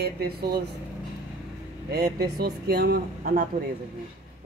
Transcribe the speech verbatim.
É pessoas, é pessoas que amam a natureza, gente.